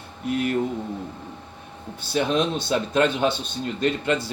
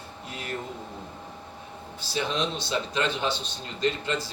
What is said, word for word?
e o, o Serrano, sabe, traz o raciocínio dele para dizer